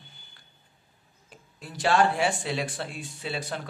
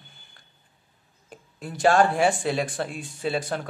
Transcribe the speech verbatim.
in charge है selection selection